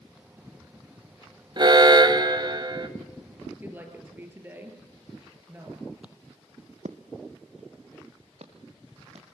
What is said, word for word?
You'd like it to be today? No.